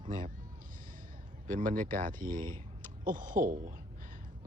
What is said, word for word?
นะครับเป็นบรรยากาศที่โอ้โห